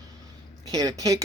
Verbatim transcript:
Okay, the cake